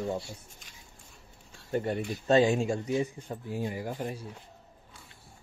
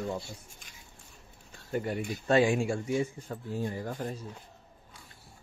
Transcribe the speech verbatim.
वापस फिर घर ही दिखता है, यही निकलती है इसकी, सब यही रहेगा फ्रेश।